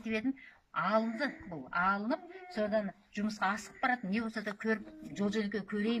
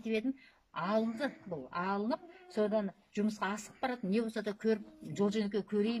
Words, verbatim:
Дебедім, алынды бұл, алынып, содан жұмысқа асық барады, не болса да көріп, жол жөнекей көрейін.